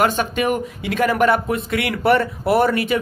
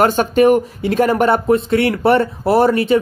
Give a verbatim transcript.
कर सकते हो। इनका नंबर आपको स्क्रीन पर और नीचे